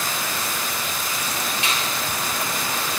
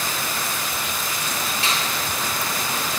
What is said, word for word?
(no speech)